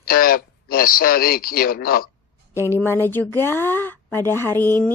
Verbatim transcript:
Eh, dasar iki ono. Yang dimana juga pada hari ini